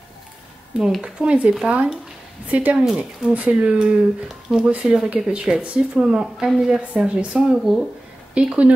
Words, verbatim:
Donc pour mes épargnes, c'est terminé. On fait le, on refait le récapitulatif. Pour le moment, anniversaire, j'ai cent euros. Économie.